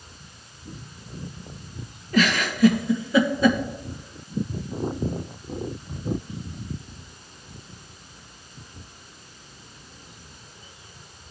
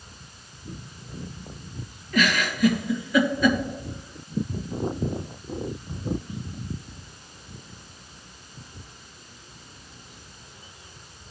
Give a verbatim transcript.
(no speech)